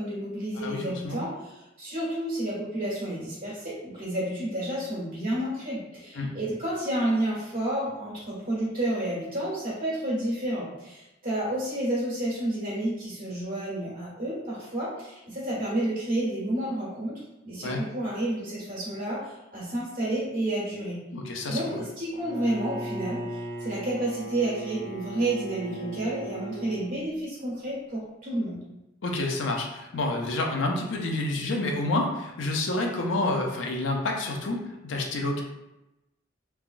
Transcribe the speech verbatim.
de mobiliser Ah oui, les forcément. habitants, surtout si la population est dispersée ou que les habitudes d'achat sont bien ancrées. Mmh. Et quand il y a un lien fort entre producteurs et habitants, ça peut être différent. Tu as aussi les associations dynamiques qui se joignent à eux parfois, et ça, ça permet de créer des moments de rencontre. Les Ouais, circuits courts arrivent de cette façon-là à s'installer et à durer. OK, ça c'est Donc, cool. ce qui compte vraiment au final, c'est la capacité à créer une vraie dynamique locale et à montrer les bénéfices concrets pour tout le monde. OK, ça marche. Bon, heu, déjà, on a un petit peu dévié du sujet, mais au moins, je saurais comment, heu, enfin et l'impact surtout d'acheter local